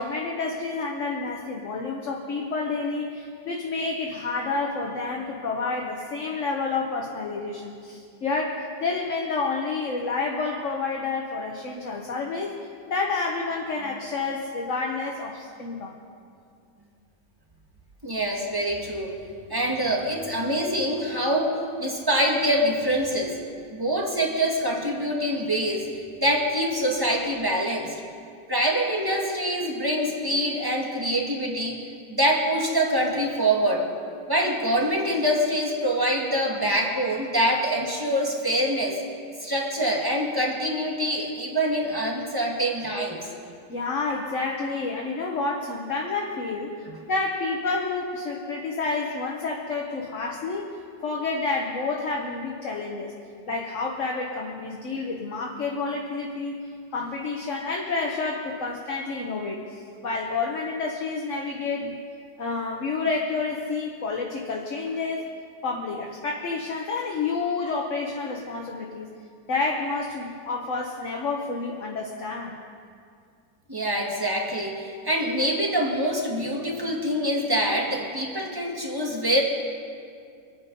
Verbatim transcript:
Government industries handle massive volumes of people daily, which make it harder for them to provide the same level of personalization. Yet, they remain the only reliable provider for essential service that everyone can access regardless of income. Yes, very true. And uh, it's amazing how, despite their differences, both sectors contribute in ways that keep society balanced. Private industries bring speed and creativity that push the country forward, while government industries provide the backbone that ensures fairness, structure, and continuity even in uncertain times. Yeah, exactly. And you know what? Sometimes I feel that people who should criticize one sector too harshly forget that both have unique challenges, like how private companies deal with market volatility, competition, and pressure to constantly innovate, while government industries navigate uh, bureaucracy, political changes, public expectations, and huge operational responsibilities that most of us never fully understand. Yeah, exactly. And maybe the most beautiful thing is that people can choose where